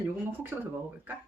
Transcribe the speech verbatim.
요것만 콕 찍어서 먹어볼까?